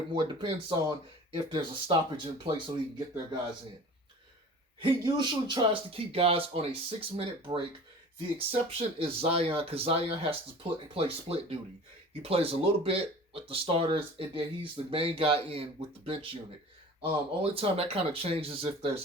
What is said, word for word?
more. It depends on if there's a stoppage in place so he can get their guys in. He usually tries to keep guys on a six-minute break. The exception is Zion, because Zion has to play, play split duty. He plays a little bit with the starters, and then he's the main guy in with the bench unit. Um, only time that kind of changes if there's